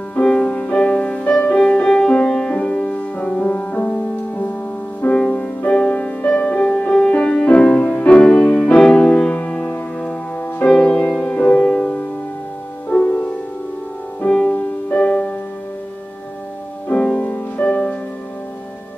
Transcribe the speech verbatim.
(no speech)